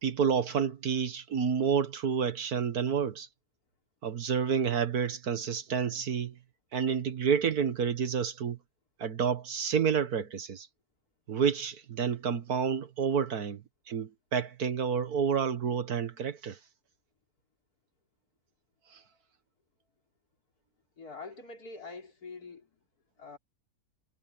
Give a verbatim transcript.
People often teach more through action than words. Observing habits, consistency, and integrated encourages us to adopt similar practices, which then compound over time, impacting our overall growth and character. Yeah, ultimately, I feel